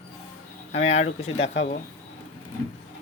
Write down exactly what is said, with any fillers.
আমি আরও কিছু দেখাবো।